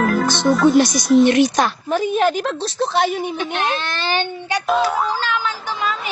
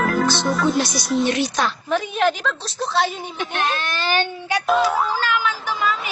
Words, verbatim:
Sugod na si Senyorita. Maria, di ba gusto kayo ni Mune? Kato naman to, mami.